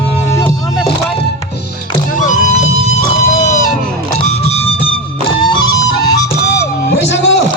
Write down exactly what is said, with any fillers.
बैसागु